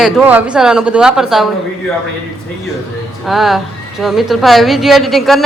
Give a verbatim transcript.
ધોવા વિચારવાનું બધું વાપરતા હોય. વિડિયો આપણે એડિટ થઈ ગયો છે. હા, જો મિત્રભાઈ વિડિયો એડિટિંગ કરી